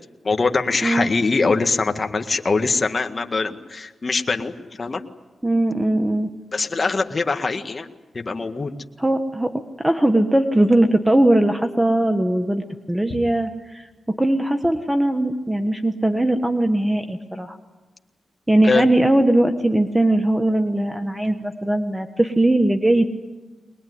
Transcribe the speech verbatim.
الموضوع ده مش مم. حقيقي، او لسه ما اتعملش، او لسه ما ما ب... مش بنوه، فاهمه؟ مم. مم. بس في الاغلب هيبقى حقيقي، يعني هيبقى موجود. هو هو اه بالظبط، في ظل التطور اللي حصل وظل التكنولوجيا وكل اللي حصل، فأنا م- يعني مش مستبعدة الأمر نهائي بصراحة. يعني آه، عادي أوي دلوقتي الإنسان اللي هو يقول إن أنا عايز مثلا طفلي اللي جاي